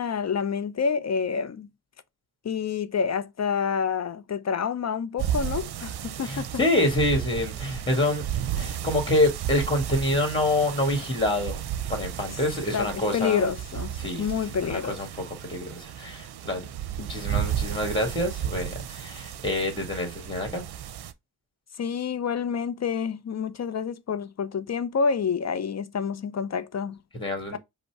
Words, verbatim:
la mente, eh, y te hasta te trauma un poco, ¿no? Sí, sí, sí. Eso, como que el contenido no, no vigilado para infantes es Está una cosa... peligroso, sí, muy peligroso. Es una cosa un poco peligrosa. Claro. Muchísimas, muchísimas gracias eh, de tenerte acá. Sí, igualmente. Muchas gracias por, por tu tiempo y ahí estamos en contacto. Que tengas un